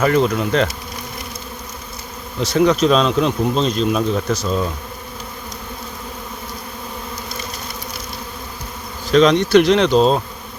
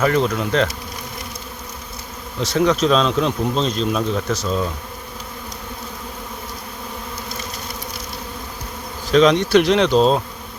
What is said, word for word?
하려고 그러는데 생각지도 않은 그런 분봉이 지금 난 것 같아서 제가 한 이틀 전에도